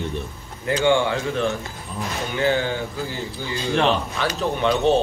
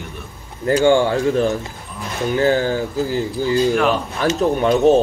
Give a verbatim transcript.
내가 알거든. 아. 동네 거기 그 안쪽 말고